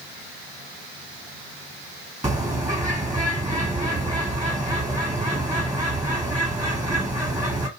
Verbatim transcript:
(no speech)